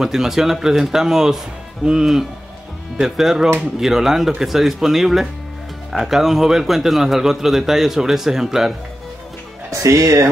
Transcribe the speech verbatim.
A continuación les presentamos un becerro girolando que está disponible. Acá don Jovel, cuéntenos algo otro detalle sobre este ejemplar. Sí, es